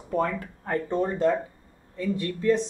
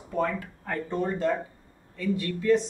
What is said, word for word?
point I told that in G P S